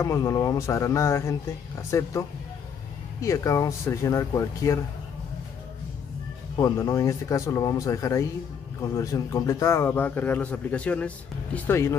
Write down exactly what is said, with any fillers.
no lo vamos a dar a nada, gente. Acepto. Y acá vamos a seleccionar cualquier fondo, ¿no? En este caso lo vamos a dejar ahí con su versión completada. Va a cargar las aplicaciones. Listo. Y